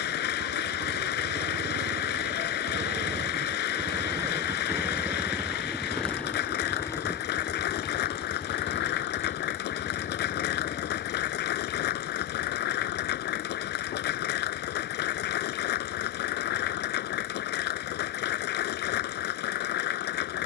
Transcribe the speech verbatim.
(no speech)